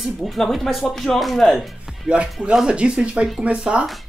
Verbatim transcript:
Facebook, não aguento mais foto de homem, velho. Eu acho que por causa disso a gente vai começar